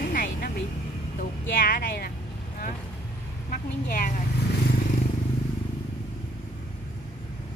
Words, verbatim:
Cái này nó bị tuột da ở đây nè. Đó. Mắc miếng da rồi.